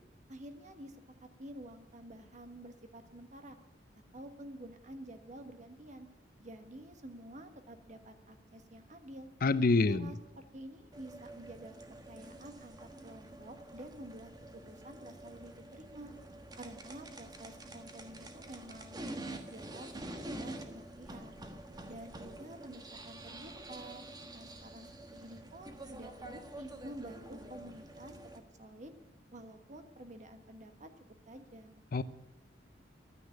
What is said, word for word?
Akhirnya disepakati ruang tambahan bersifat sementara atau penggunaan jadwal bergantian. Jadi semua tetap dapat akses yang adil. Cara Adil. seperti ini bisa menjaga kepercayaan antar kelompok dan membuat keputusan terasa lebih diterima. Karena proses penontonan itu memang sangat jelas dan pengertian. Dan juga pendekatan terbuka transparan seperti ini pun sudah terbukti membantu komunitas tetap solid walaupun perbedaan pendapat cukup tajam. Oh,